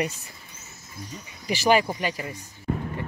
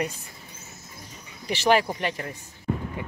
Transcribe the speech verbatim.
Рис. Пішла і купляти рис.